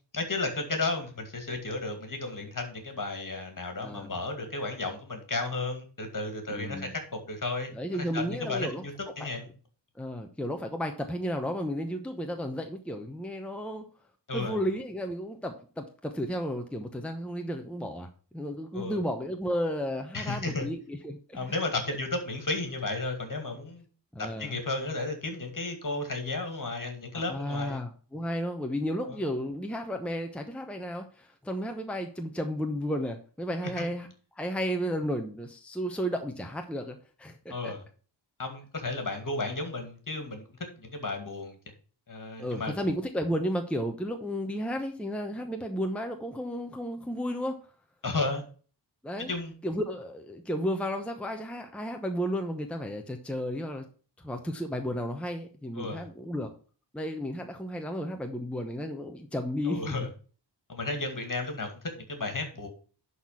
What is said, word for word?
Đó chính là cái cái đó mình sẽ sửa chữa được, mình chỉ cần luyện thanh những cái bài, à, nào đó mà Ờ. mở được cái quãng giọng của mình cao hơn, từ từ, từ từ thì nó sẽ Ừm. khắc phục được thôi. Đấy, Có thường thể thường mình search nghĩ những cái là, bài kiểu, lên nó YouTube nó chẳng phải hạn. ờ, kiểu, nó phải có bài tập hay như nào đó mà mình lên YouTube người ta toàn dạy mấy kiểu nghe nó hơi vô Ừ. lý, thành ra mình cũng tập tập tập thử theo, kiểu, một thời gian không thấy được cũng bỏ à, nhưng mà cũng cũng từ Ừ. bỏ cái ước mơ là hát hát một tí. Hông, nếu mà tập trên YouTube miễn phí thì như vậy thôi, còn nếu mà muốn tập chuyên Ờ. nghiệp hơn có thể là kiếm những cái cô thầy giáo ở ngoài, những cái lớp ở ngoài. À, cũng hay, đúng không? Bởi vì nhiều lúc, Ừm. kiểu, đi hát với bạn bè chả biết hát bài nào, toàn hát mấy bài trầm trầm, buồn buồn à, mấy bài hay hay hay hay bây giờ nổi sôi sôi động thì chả hát được. Ờ, hông, có thể là bạn gu bạn giống mình, chứ mình cũng thích những cái bài buồn ch ờ, nhưng Ừ, thật mà ra mình cũng thích bài buồn nhưng mà, kiểu, cái lúc đi hát ấy, thành ra hát mấy bài buồn mãi nó cũng không không không vui, đúng không? Ờ, nói Đấy, chung kiểu, vừa kiểu, vừa vào làm sao có ai ch hát ai hát bài buồn luôn mà người ta phải chờ chờ tí hoặc là hoặc thực sự bài buồn nào nó hay ấy thì mình hát Ừ. cũng được. Đây mình hát đã không hay lắm rồi, hát bài buồn buồn thành ra nó cũng bị trầm Ừ, đi. mà mình thấy dân Việt Nam lúc nào cũng thích những cái bài hát buồn.